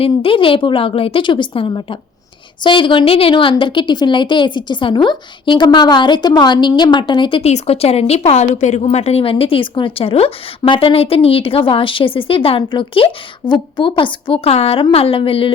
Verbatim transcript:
ఇది రేపు వ్లాగ్లో అయితే చూపిస్తాను అనమాట. సో ఇదిగోండి నేను అందరికీ టిఫిన్లు అయితే వేసి ఇచ్చేసాను. ఇంకా మా వారైతే మార్నింగే మటన్ అయితే తీసుకొచ్చారండి. పాలు పెరుగు మటన్ ఇవన్నీ తీసుకొని వచ్చారు. మటన్ అయితే నీట్గా వాష్ చేసేసి దాంట్లోకి ఉప్పు పసుపు కారం అల్లం వెల్లుల్లి